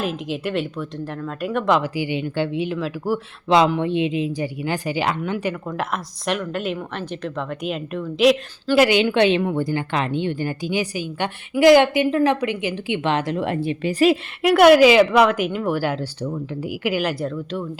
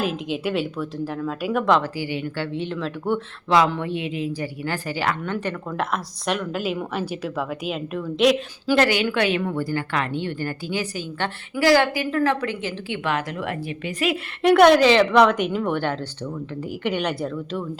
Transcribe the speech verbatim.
ఇంటికి అయితే వెళ్ళిపోతుంది అనమాట. ఇంకా భవతి రేణుక వీళ్ళు మటుకు వామ్మో ఏదేం జరిగినా సరే అన్నం తినకుండా అస్సలు ఉండలేము అని చెప్పి భవతి అంటూ ఉంటే ఇంకా రేణుక ఏమో వదిన కానీ వదిన తినేసే ఇంకా ఇంకా తింటున్నప్పుడు ఇంకెందుకు ఈ బాధలు అని చెప్పేసి ఇంకా రే భవతిని ఓదారుస్తూ ఉంటుంది. ఇక్కడ ఇలా జరుగుతూ ఉంటే